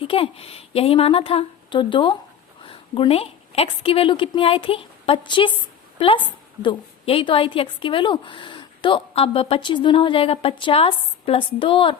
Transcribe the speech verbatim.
ठीक है, यही माना था। तो दो गुणे x की वैल्यू कितनी आई थी, पच्चीस प्लस दो, यही तो आई थी x की वैल्यू। तो अब पच्चीस दूना हो जाएगा पचास प्लस दो, और